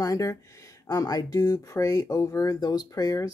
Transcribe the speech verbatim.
Finder. Um, I do pray over those prayers